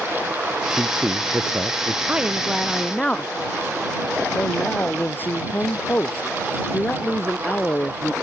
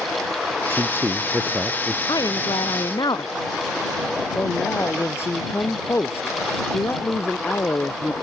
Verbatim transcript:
T T, what's up? I am glad I am out. So now, Lindsay, come host. Do not lose an hour if you